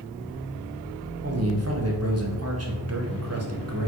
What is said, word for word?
Only in front of it rose an arch of dirt-encrusted granite.